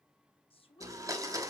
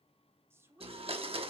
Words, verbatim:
Sweet.